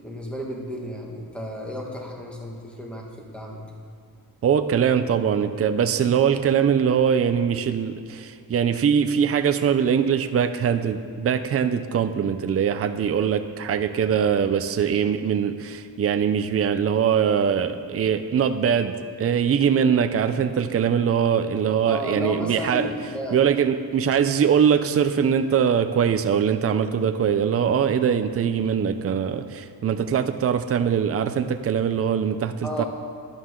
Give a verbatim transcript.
بالنسبة لي بالدنيا يعني. انت ايه اكتر حاجة مثلا بتفرق معاك في الدعم وكده؟ هو الكلام طبعا الك... بس اللي هو الكلام اللي هو يعني مش ال... يعني في في حاجة اسمها بالانجلش باك هاندد باك هاندد كومبلمنت، اللي هي حد يقول لك حاجة كده بس ايه من، يعني مش يعني اللي هو ايه not bad، إيه يجي منك، عارف انت الكلام اللي هو اللي هو اه اللي هو يعني بس بيح... بيقول لك إن- مش عايز يقول لك صرف ان انت كويس او اللي انت عملته ده كويس، اللي هو اه ايه ده انت يجي منك، آه، ما انت طلعت بتعرف تعمل ال- عارف انت الكلام اللي هو اللي من تحت اه لتحت.